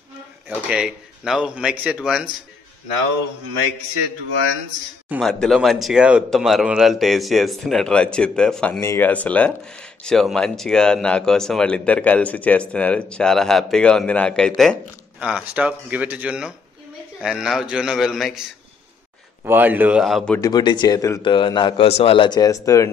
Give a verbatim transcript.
Okay, now mix it once. Now mix it once. మధ్యలో మంచిగా ఉత్తమ మరమరాలు టేస్ట్ చేస్తున్నాడు రచిత్, ఫన్నీగా అసలు. సో మంచిగా నా కోసం వాళ్ళిద్దరు కలిసి చేస్తున్నారు, చాలా హ్యాపీగా ఉంది నాకైతే. స్టాప్, గివ్ ఇట్ టు జున్ను. అండ్ నౌ జున్ను విల్ మిక్స్. వాళ్ళు ఆ బుడ్డి బుడ్డి చేతులతో నా కోసం అలా చేస్తూ